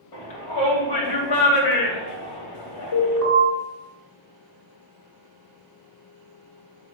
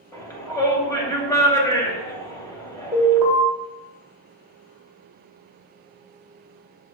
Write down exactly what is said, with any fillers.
All the humanity!